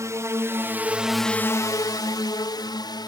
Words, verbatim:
(no speech)